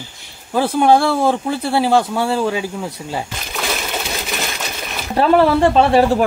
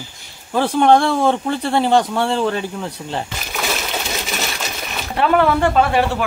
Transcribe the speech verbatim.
ஒரு ஸ்மெல், அதாவது ஒரு குளிச்ச தண்ணி வாசம் மாதிரி ஒரு அடிக்கணும்னு வச்சுங்களேன். ட்ரம்மில் வந்து பழத்தை எடுத்து போட